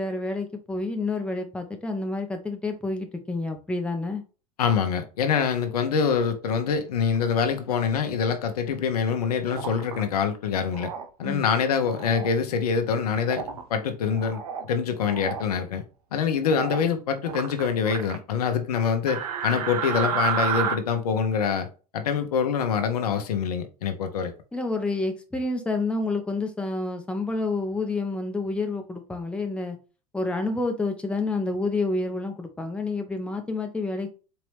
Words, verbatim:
வேற வேலைக்கு போய், இன்னொரு வேலைய பார்த்துட்டு, அந்த மாரி கத்துக்கிட்டே போய்க்கிட்டு இருக்கீங்க. அப்படிதானே? ஆமாங்க. ஏன்னா எனக்கு வந்து ஒருத்தர் வந்து, "நீ இந்த இந்த வேலைக்கு போனீன்னா, இதெல்லாம் கத்துட்டு இப்படியே மேலும் முன்னேறலாம்ன்னு" சொல்றதுக்கு எனக்கு ஆட்கள் யாரும் இல்ல. அதனால ம். நானே தான் ஒ எனக்கு எது சரி, எது தவறுன்னு நானே தான் பட்டு திருந்தன் தெரிஞ்சுக்க வேண்டிய இடத்துல நான் இருக்கேன். அதனால இது அந்த வயது பட்டு தெரிஞ்சுக்க வேண்டிய வயது தான். அதனால அதுக்கு நம்ம வந்து அணை போட்டு இதெல்லாம் வேண்டாம், இது இப்படித்தான் போகணுங்கிற கட்டமைப்புக்குள்ள நம்ம அடங்கணும்னு அவசியம் இல்லைங்க, என்னைய பொறுத்தவரைக்கும். இல்ல ஒரு எக்ஸ்பீரியன்ஸா இருந்தா உங்களுக்கு வந்து ச சம்பள ஊதியம் வந்து உயர்வு குடுப்பாங்களே, இந்த ஒரு அனுபவத்த வச்சு தானே அந்த ஊதிய உயர்வுலாம் குடுப்பாங்க. நீங்க இப்படி மாத்தி மாத்தி வேலைக்கு